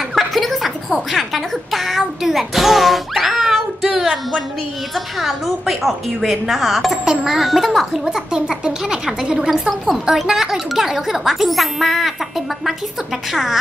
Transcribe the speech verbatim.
ปัดขึ้นก็คือสามสิบหกห่างกันก็คือเก้าเดือนโอ้เก้าเดือนวันนี้จะพาลูกไปออกอีเวนต์นะคะจัดเต็มมากไม่ต้องบอกคือรู้ว่าจัดเต็มจัดเต็มแค่ไหนถามใจเธอดูทั้งทรงผมเอ่ยหน้าเอ่ยทุกอย่างเลยก็คือแบบว่าจริงจังมากจัดเต็มมากๆที่สุดนะคะ